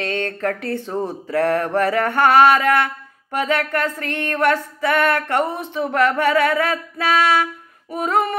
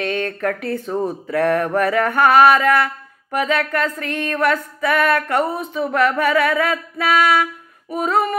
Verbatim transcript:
ಕಟಿಸೂತ್ರ ವರಹಾರ ಪದಕ ಶ್ರೀವಸ್ತ ಕೌಸ್ತುಭ ಭರ ರತ್ನ ಉರುಮು